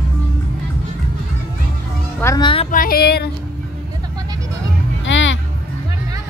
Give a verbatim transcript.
Warna apa, Hir? Eh. Warna apa?